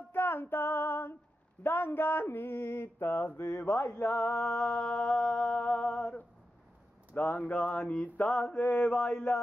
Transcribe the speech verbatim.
cantan, dan ganitas de bailar, dan ganitas de bailar.